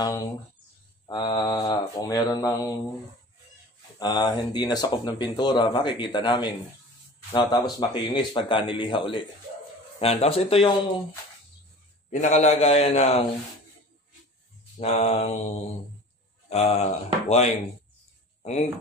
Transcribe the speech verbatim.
Ang uh, kung meron mang uh, hindi nasakop ng pintura, makikita namin. No, tapos makinis pagka niliha uli. Yan. Tapos ito yung pinakalagayan ng ng uh, wine. Ang